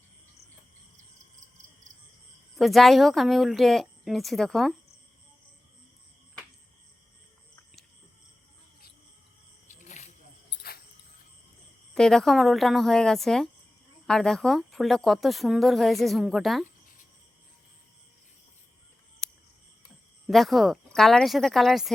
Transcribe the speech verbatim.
তো যাই হোক, আমি উল্টে নিচ্ছি। দেখো তো দেখো আমার উল্টানো হয়ে গেছে। আর দেখো ফুলটা কত সুন্দর হয়েছে ঝুমকোটা। দেখো কালারের সাথে কালার